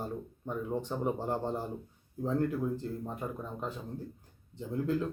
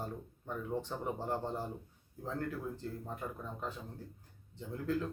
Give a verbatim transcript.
మరి లోక్సభలో బలాబలాలు ఇవన్నిటి గురించి మాట్లాడుకునే అవకాశం ఉంది. జమిలిపల్లి